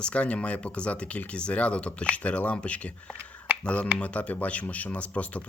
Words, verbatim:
Натискання має показати кількість заряду, тобто чотири лампочки. На даному етапі бачимо, що у нас просто